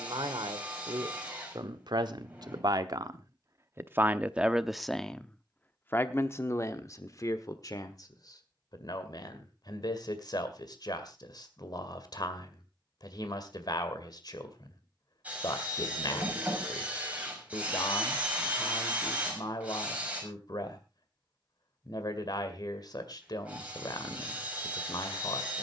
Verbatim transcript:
Mine eye fleeth from the present to the bygone; it findeth ever the same fragments and limbs and fearful chances, but no men. And this itself is justice, the law of time: that he must devour his children. Thus did man decree. Moved on, and time keeps my life through breath. Never did I hear such stillness around me, such as my heart